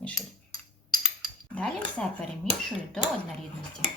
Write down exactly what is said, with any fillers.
Далі все перемішую до однорідності.